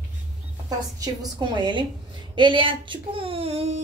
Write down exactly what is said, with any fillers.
atrativos com ele. Ele é tipo um